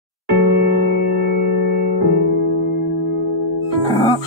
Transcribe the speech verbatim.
(no speech)